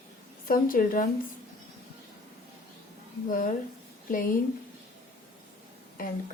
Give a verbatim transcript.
Some children were playing and